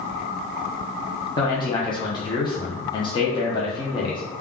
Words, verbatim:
So Antiochus went to Jerusalem, and stayed there but a few days.